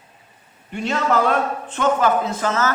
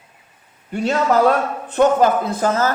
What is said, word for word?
Dünya malı çox vaxt insana